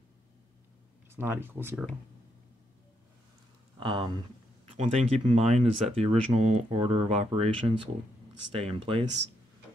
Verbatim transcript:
does not equal zero. Um, one thing to keep in mind is that the original order of operations will stay in place.